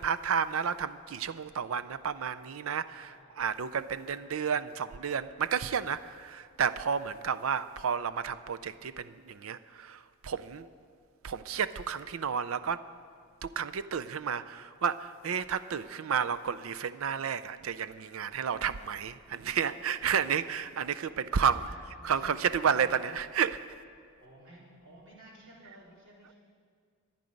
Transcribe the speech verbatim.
พาร์ทไทม์นะเราทำกี่ชั่วโมงต่อวันนะประมาณนี้นะอ่าดูกันเป็นเดือนเดือนสองเดือนมันก็เครียดนะแต่พอเหมือนกับว่าพอเรามาทำโปรเจกต์ที่เป็นอย่างเงี้ยผมผมเครียดทุกครั้งที่นอนแล้วก็ทุกครั้งที่ตื่นขึ้นมาว่าเอ๊ะถ้าตื่นขึ้นมาเรากดรีเฟรชหน้าแรกอ่ะจะยังมีงานให้เราทำไหมอันเนี้ยอันนี้อันนี้คือเป็นความความความเครียดทุกวันเลยตอนเนี้ย